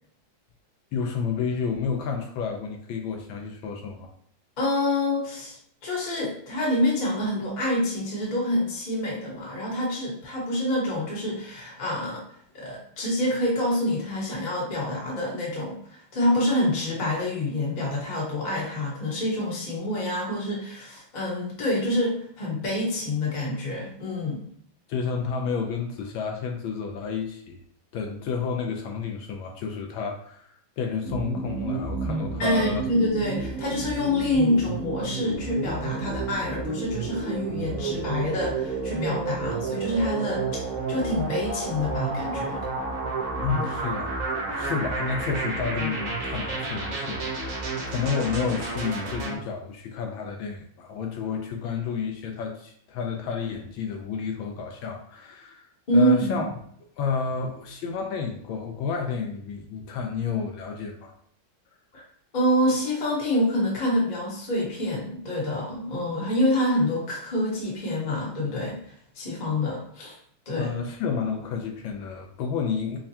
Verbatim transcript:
有什么悲剧我没有看出来过？你可以给我详细说说吗？嗯，就是它里面讲的很多爱情，其实都很凄美的嘛。然后它是它不是那种就是啊呃直接可以告诉你他想要表达的那种，就它不是很直白的语言表达他有多爱他，可能是一种行为啊，或者是嗯对，就是很悲情的感觉。嗯，就像他没有跟紫霞仙子走在一起，等最后那个场景是吗？就是他变成孙悟空了，然后看到哎，他。对对对，他就是用另一种模式去表达他的爱，而不是就是很语言直白的去表达，所以就是他的就挺悲情的吧，感觉。嗯，是的，是吧？那确实大众看的是是，可能我没有去以这种角度去看他的电影吧，我只会去关注一些他其他的他的演技的无厘头搞笑。呃，嗯。像呃西方电影、国国外电影，你你看你有了解吗？嗯，西方电影我可能看的比较碎片，对的，嗯，因为它很多科技片嘛，对不对？西方的，对。呃，是有蛮多科技片的，不过你